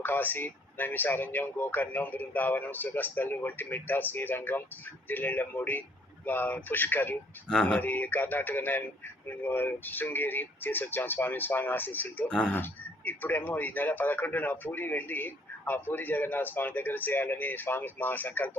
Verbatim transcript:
కాశీ, నైమిషారణ్యం, గోకర్ణం, బృందావనం, సుఖస్థలు, ఒంటిమిట్ట, శ్రీరంగం, జిల్లెళ్ళమూడి, పుష్కరు, మరి కర్ణాటక శృంగేరి చేసి వచ్చాం స్వామి స్వామి ఆశీస్సులతో. ఇప్పుడేమో ఈ నెల పదకొండున పూరి వెళ్ళి ఆ పూరి జగన్నాథ స్వామి దగ్గర చేయాలని స్వామి మా సంకల్పం.